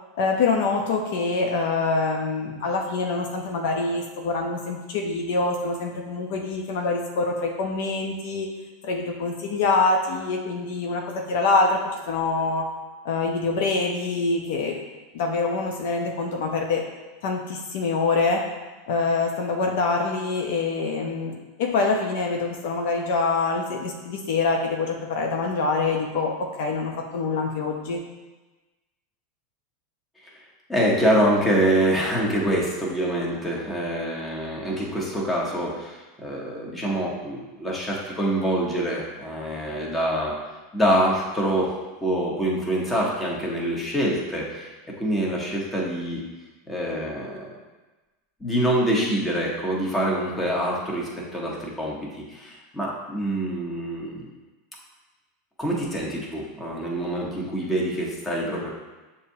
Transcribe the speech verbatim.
Ehm, però noto che, ehm, alla fine, nonostante magari sto guardando un semplice video, sono sempre comunque lì che magari scorro tra i commenti, tra i video consigliati e quindi una cosa tira l'altra, poi ci sono, ehm, i video brevi che davvero uno non se ne rende conto, ma perde tantissime ore, ehm, stando a guardarli, ehm, e poi alla fine vedo che sono magari già le se le s di sera e che devo già preparare da mangiare e dico: "Okay, non ho fatto nulla anche oggi". Eh, è chiaro anche anche questo ovviamente. Ehm, anche in questo caso, ehm, diciamo, mhmm, lasciarti coinvolgere, ehm, da da altro può può influenzarti anche nelle scelte e quindi nella scelta di ehm, di non decidere, ecco, di fare comunque altro rispetto ad altri compiti. Ma, mhmm, come ti senti tu, uhm, nel momento in cui vedi che stai proprio